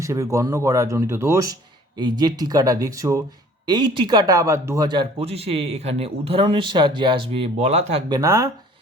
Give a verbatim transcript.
হিসেবে গণ্য করা জনিত দোষ। এই যে টিকাটা দেখছো এই টিকাটা আবার দু হাজার পঁচিশে এখানে উদাহরণের সাহায্যে আসবে, বলা থাকবে না